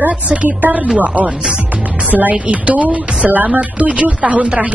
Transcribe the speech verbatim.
berat sekitar dua ons. Selain itu, selama tujuh tahun terakhir